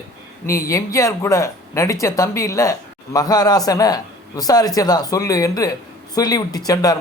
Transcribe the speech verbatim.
நீ எம்ஜிஆர் கூட நடித்த தம்பி இல்லை மகாராசனை விசாரிச்சதா சொல்லு என்று சொல்லிவிட்டு சென்றார்.